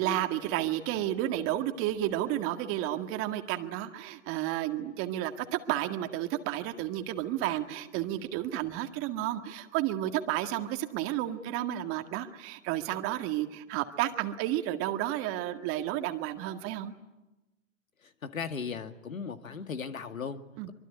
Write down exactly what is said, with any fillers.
La bị cái rầy vậy cái đứa này đổ đứa kia, gì đổ đứa nọ, cái gây lộn, cái đó mới căng đó. Ờ, cho như là có thất bại nhưng mà tự thất bại đó tự nhiên cái vững vàng, tự nhiên cái trưởng thành hết, cái đó ngon. Có nhiều người thất bại xong cái sức mẻ luôn, cái đó mới là mệt đó. Rồi sau đó thì hợp tác ăn ý, rồi đâu đó, ơ, lề lối đàng hoàng hơn, phải hông? Thật ra thì, à, cũng một khoảng thời gian đầu luôn, Ừm.